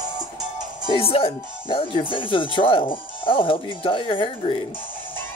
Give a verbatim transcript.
Hey son, now that you're finished with the trial, I'll help you dye your hair green.